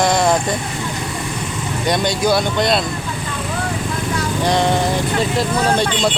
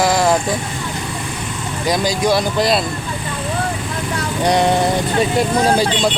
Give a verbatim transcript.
ate. Kaya medyo ano pa yan. Uh, expected mo na medyo mataas.